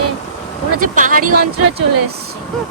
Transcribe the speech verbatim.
মনে হচ্ছে পাহাড়ি অঞ্চলে চলে এসেছি।